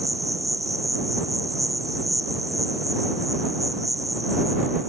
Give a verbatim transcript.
(no speech)